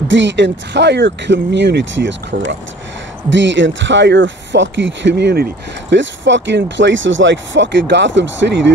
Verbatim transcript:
The entire community is corrupt. The entire fucking community. This fucking place is like fucking Gotham City, dude.